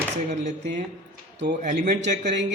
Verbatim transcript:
ऐसे कर लेते हैं। तो एलिमेंट चेक करेंगे।